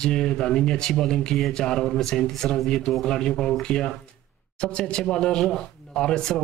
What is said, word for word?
धानी ने अच्छी बॉलिंग की है, चार ओवर में सैंतीस रन दिए, दो खिलाड़ियों को आउट किया। सबसे अच्छे बॉलर आर एस